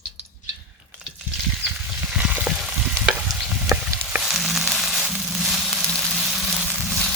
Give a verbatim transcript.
(no speech)